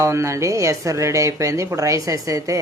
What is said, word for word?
ఉందండి. Yes ready అయిపోయింది. ఇప్పుడు రైస్ అయితే